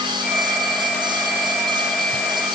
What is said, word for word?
(no speech)